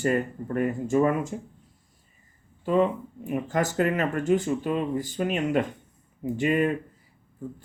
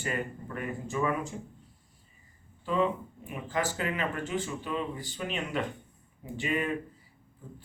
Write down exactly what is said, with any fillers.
છે આપણે જોવાનું છે। તો ખાસ કરીને આપણે જોઈશું તો વિશ્વની અંદર જે